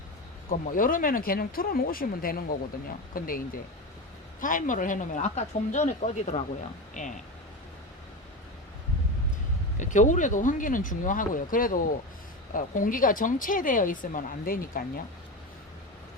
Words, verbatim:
그 뭐 여름에는 그냥 틀어 놓으시면 되는 거거든요. 근데 이제 타이머를 해 놓으면 아까 좀 전에 꺼지더라고요. 예. 겨울에도 환기는 중요하고요. 그래도 공기가 정체되어 있으면 안 되니까요.